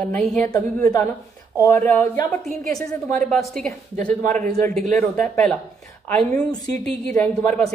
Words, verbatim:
नहीं है तभी भी बताना। और यहाँ पर तीन केसेस है तुम्हारे पास, ठीक है। जैसे तुम्हारा रिजल्ट डिक्लेयर होता है, पहला I am you C T की रैंक तुम्हारे पास